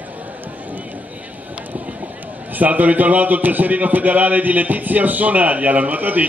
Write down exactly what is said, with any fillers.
È stato ritrovato il tesserino federale di Letizia Sonaglia, la nuotatrice.